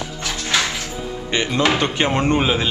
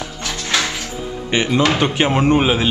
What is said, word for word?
E non tocchiamo nulla del